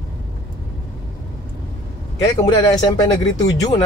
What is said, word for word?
Oke, kemudian ada S M P Negeri tujuh